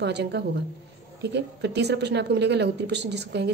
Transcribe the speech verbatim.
पांच अंक का होगा। ठीक है, फिर तीसरा प्रश्न आपको मिलेगा लघुत्तरीय प्रश्न, जिसको कहेंगे